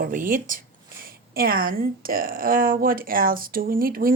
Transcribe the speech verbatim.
it. And uh, what else do we need? We